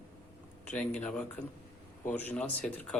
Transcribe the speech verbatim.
Rengine bakın. Orijinal sedir kat.